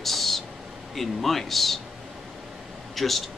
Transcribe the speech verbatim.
in mice just